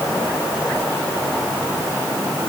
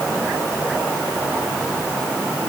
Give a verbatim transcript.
(no speech)